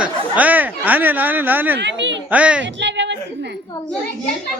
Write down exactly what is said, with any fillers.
Anil Anil Anil